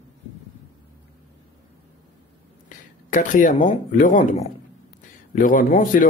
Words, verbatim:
Quatrièmement, le rendement. Le rendement, c'est le